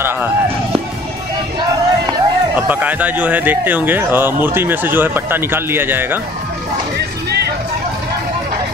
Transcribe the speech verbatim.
रहा है। अब बाकायदा जो है देखते होंगे मूर्ति में से जो है पट्टा निकाल लिया जाएगा।